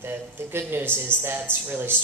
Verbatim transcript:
the, the good news is that's really